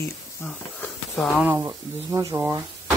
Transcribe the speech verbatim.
So I don't know, this is my drawer.